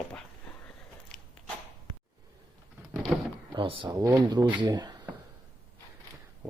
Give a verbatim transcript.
Опа. А салон, друзі.